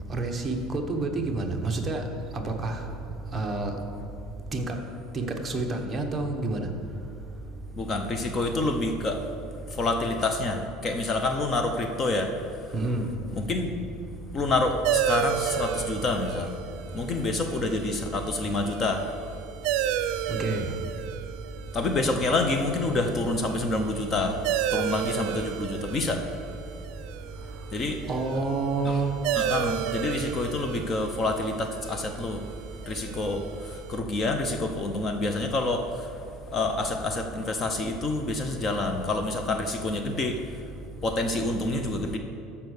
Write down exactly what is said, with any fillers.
Resiko tuh berarti gimana? Maksudnya apakah uh, tingkat tingkat kesulitannya atau gimana? Bukan, risiko itu lebih ke volatilitasnya. Kayak misalkan lu naruh kripto ya, hmm. mungkin lu naruh sekarang seratus juta misalnya, mungkin besok udah jadi seratus lima juta. Oke. Okay. Tapi besoknya lagi mungkin udah turun sampai sembilan puluh juta, turun lagi sampai tujuh puluh juta, bisa. Jadi oh. uh, jadi risiko itu lebih ke volatilitas aset lo, risiko kerugian, risiko keuntungan. Biasanya kalau uh, aset-aset investasi itu biasanya sejalan. Kalau misalkan risikonya gede, potensi untungnya juga gede.